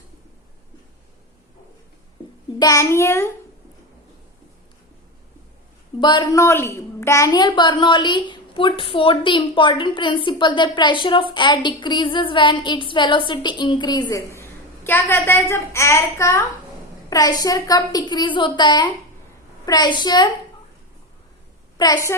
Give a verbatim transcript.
Daniel Bernoulli. Daniel Bernoulli put forth the important principle that pressure of air decreases when its velocity increases. क्या कहता है, जब air का pressure कब decrease होता है, प्रेशर प्रेशर